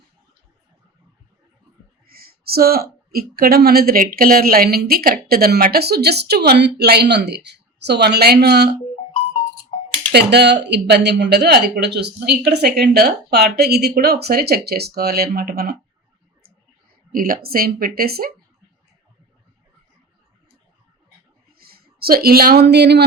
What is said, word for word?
So ఇక్కడ మనది red colour lining the correct అనమాట. సో జస్ట్ వన్ లైన్ ఉంది. సో వన్ లైన్ పెద్ద ఇబ్బంది ఉండదు, అది కూడా చూస్తున్నాం. ఇక్కడ సెకండ్ పార్ట్ ఇది కూడా ఒకసారి చెక్ చేసుకోవాలి అనమాట. మనం ఇలా సేమ్ పెట్టేసి సో ఇలా ఉంది అని